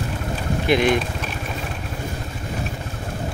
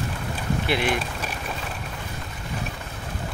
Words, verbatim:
Querer.